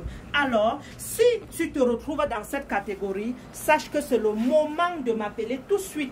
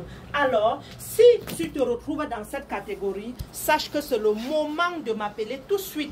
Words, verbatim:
Alors, si tu te retrouves dans cette catégorie, sache que c'est le moment de m'appeler tout de suite.